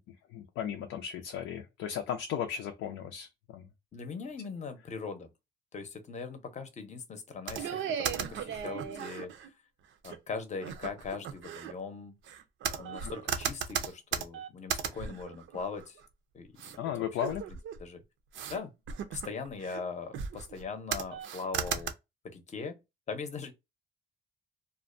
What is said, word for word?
помимо там Швейцарии? То есть, а там что вообще запомнилось? Там Для меня именно природа. То есть это, наверно, пока что единственная страна из всех, которых я посещал, Doing today. где, а, каждая река, каждый водоем, он настолько чистый, то что в нем спокойно можно плавать. И А, это вы вообще, в плавали? принципе, даже Да, постоянно я постоянно плавал по реке. Там есть даже